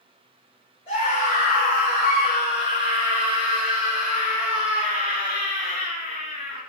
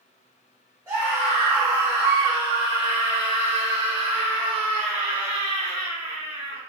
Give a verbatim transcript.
(no speech)